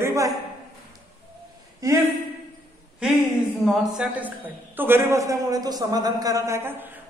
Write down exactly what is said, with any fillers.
गरीब आहे. If he is not satisfied, तो गरीब असल्यामुळे तो समाधानकारक आहे का?